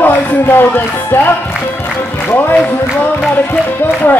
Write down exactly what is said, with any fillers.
Boys who know this stuff. Boys who know how to get, go for it.